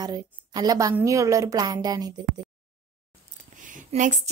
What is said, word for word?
നല്ല ഭംഗിയുള്ള ഒരു പ്ലാന്റ് ആണ് ഇത്. നെക്സ്റ്റ്